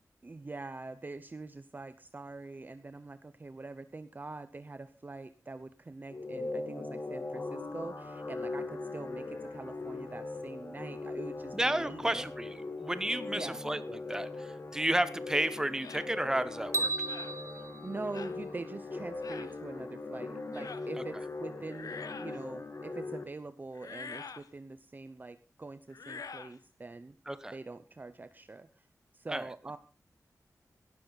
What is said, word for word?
Yeah, they she was just like, "Sorry," and then I'm like, "Okay, whatever." Thank God they had a flight that would connect in, I think it was like San Francisco, and like I could still make it to California that same night. I It would just be Now I have a one question way. for you. When you miss a Yeah. flight like that, do you have to pay for a new ticket or how does that work? No, you they just transfer you to another flight. Like if Okay. it's within, you know, if it's available and it's within the same like going to the same place, then Okay. they don't charge extra. All right. So, uh